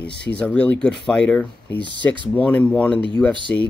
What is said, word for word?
He's, he's a really good fighter. He's six one and one in the U F C.